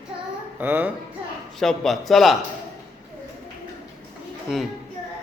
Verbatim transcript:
हां शप्पा चला.